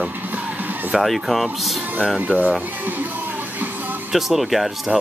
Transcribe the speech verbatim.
value comps and uh, just little gadgets to help